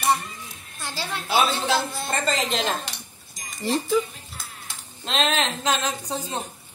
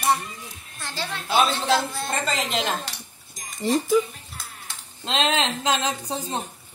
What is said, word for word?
Oh, habis pegang kereta ya, Jana? Itu. Nah, nah, nah, sosis mo.